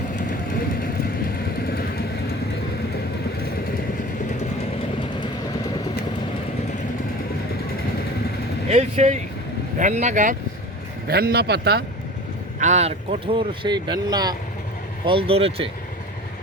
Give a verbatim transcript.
এই সেই ভেন্না গাছ, ভেন্না পাতা আর কঠোর সেই ভেন্না ফল ধরেছে।